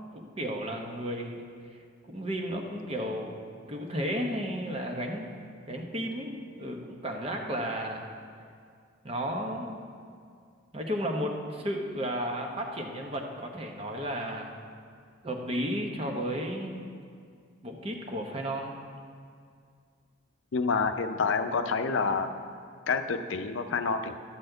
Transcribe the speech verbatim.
cũng kiểu là người cũng gym, nó cũng kiểu cứu thế hay là gánh gánh tim ấy. Ừ, cũng cảm giác là nó nói chung là một sự uh, phát triển nhân vật có thể nói là hợp lý cho với bộ kit của Phainon. Nhưng mà hiện tại ông có thấy là cái tuyệt kỹ của Phainon thì